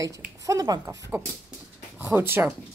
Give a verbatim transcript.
Van de bank af. Kom. Goed zo.